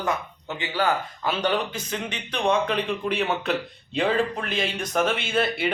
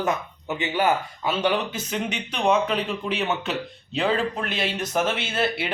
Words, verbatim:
தான். ஓகேங்களா? அந்த அளவுக்கு சிந்தித்து வாக்களிக்கக்கூடிய மக்கள் ஏழு புள்ளி ஐந்து சதவீத இட